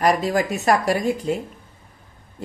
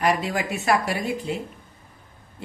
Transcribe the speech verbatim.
अर्धी वाटी साखर घेतली,